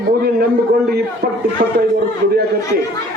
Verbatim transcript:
ಮೋದಿ ನಂಬಿಕೊಂಡು ಇಪ್ಪತ್ತು ಇಪ್ಪತ್ತೈದು ವರ್ಷ ದುಡಿಯಾಕತ್ತಿ